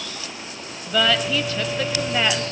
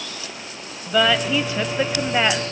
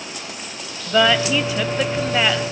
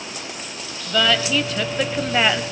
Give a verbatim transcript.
But he took the combatant